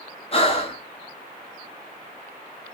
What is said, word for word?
(no speech)